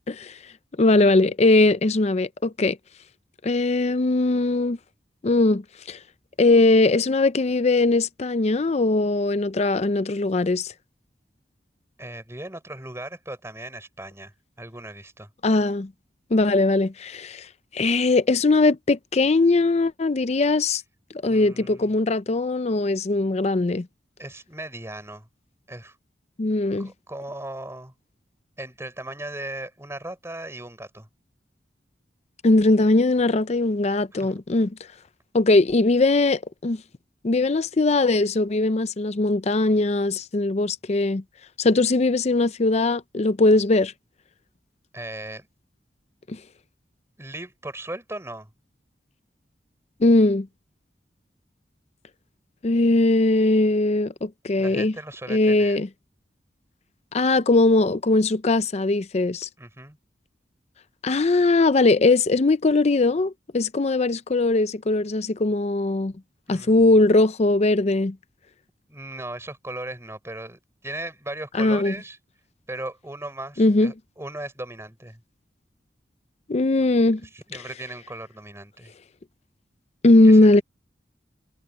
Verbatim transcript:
Vale, vale. Eh, es una ave. Ok. Em, mm, eh, ¿es una ave que vive en España o en otra, en otros lugares? Eh, vive en otros lugares, pero también en España. Alguno he visto. Ah, vale, vale. Eh, ¿es una ave pequeña, dirías? Oye, tipo Mm, como un ratón o es mm, grande? es mediano. Es Mm, co- como entre el tamaño de una rata y un gato. entre el tamaño de una rata y un gato. Mm, ok, ¿y vive, mm, vive en las ciudades o vive más en las montañas, en el bosque? O sea, tú si vives en una ciudad, lo puedes ver. Eh, live por suelto, no. Mm, eh, ok. La gente lo suele tener. Eh, ah, como, como en su casa, dices. Ujú. Ah, vale, es, es muy colorido. Es como de varios colores y colores así como azul, Mm, rojo, verde. no, esos colores no, pero tiene varios Ah, colores, pero uno más, eh, ujú. uno es dominante. Mm, Siempre tiene un color dominante. Y mm, ese, vale.